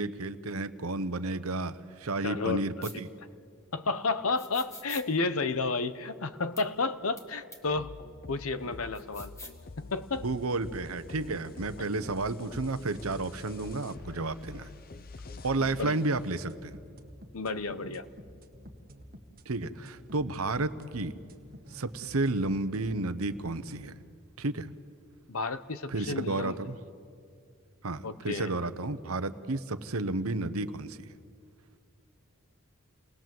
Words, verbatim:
खेलते हैं कौन बनेगा शाही चलो। पनीर पति। ये सही था भाई। तो पूछिए अपना पहला सवाल। भूगोल पे है, ठीक है। मैं पहले सवाल पूछूंगा, फिर चार ऑप्शन दूंगा, आपको जवाब देना है, और लाइफलाइन भी आप ले सकते हैं। बढ़िया बढ़िया। ठीक है, तो भारत की सबसे लंबी नदी कौन सी है? ठीक है, भारत की सबसे फिर से दोहराता हूँ। हाँ, फिर से दोहराता हूँ, भारत की सबसे लंबी नदी कौन सी है?